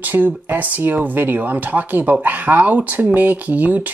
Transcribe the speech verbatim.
YouTube S E O video. I'm talking about how to make YouTube